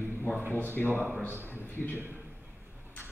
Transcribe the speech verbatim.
more full-scale outbursts in the future.